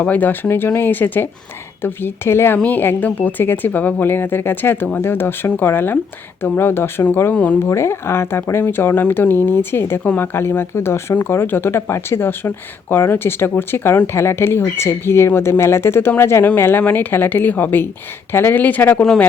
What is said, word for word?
সবাই দর্শনের জন্যই এসেছে। তো ভিড় ঠেলে আমি একদম পৌঁছে গেছি বাবা ভোলেনাথের কাছে, আর তোমাদেরও দর্শন করালাম, তোমরাও দর্শন করো মন ভরে। আর তারপরে আমি চরণামি তো নিয়ে নিয়েছি। দেখো মা কালী মাকেও দর্শন করো, যতটা পারছি দর্শন করানোর চেষ্টা করছি, কারণ ঠেলাঠেলি হচ্ছে ভিড়ের মধ্যে। মেলাতে তো তোমরা জানো মেলা মানে ঠেলাঠেলি হবেই, ঠেলাঠেলি ছাড়া কোনো মেলা